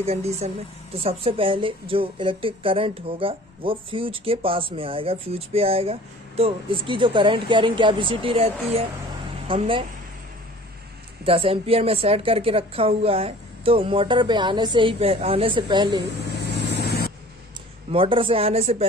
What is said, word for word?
Condition में, तो सबसे पहले जो इलेक्ट्रिक करंट होगा वो फ्यूज के पास में आएगा, फ्यूज पे आएगा। तो इसकी जो करंट कैरिंग कैपेसिटी रहती है हमने दस एम्पियर में सेट करके रखा हुआ है। तो मोटर पे आने से ही आने से पहले मोटर से आने से पहले